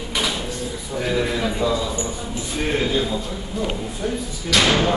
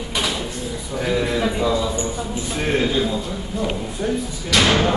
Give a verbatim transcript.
É, tá, você... Não, não sei se esqueceu.